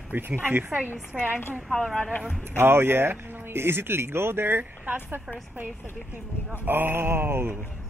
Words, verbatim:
Are you confused? I'm so used to it. I'm from Colorado. Oh yeah? Originally. Is it legal there? That's the first place it became legal. Oh.